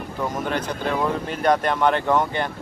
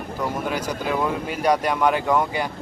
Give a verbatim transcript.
तो मुंदरा छतरे वो भी मिल जाते हैं हमारे गाँव के।